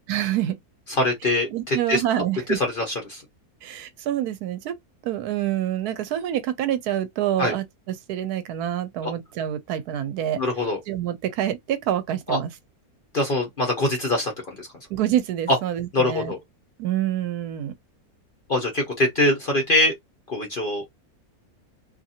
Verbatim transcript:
はい。されて、徹底一応、しあ、徹はい。底されてらっしゃるす。そうですね、ちょっと、うーん、なんかそういう風に書かれちゃうと、はい。あ、ちょっと捨てれないかなとあ。思っちゃうタイプなんで、なるほど。一応持って帰って乾かしてあ、ます。じゃあその、また後日出したって感じですかね、それ。後日です。あ、そうですね。なるほど。うーん。あ、じゃあ結構徹底されて、こう一応